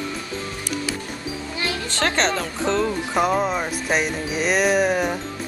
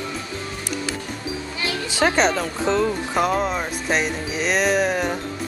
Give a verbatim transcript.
Check out them cool cars, Kaden. Yeah.